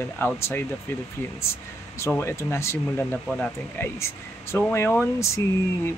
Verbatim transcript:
outside the Philippines. So ito na, simulan na po natin guys. So ngayon si